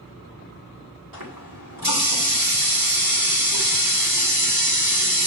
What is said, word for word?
(no speech)